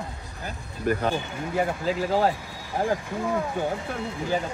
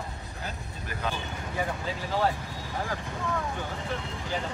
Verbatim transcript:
India का flag लगा हुआ है।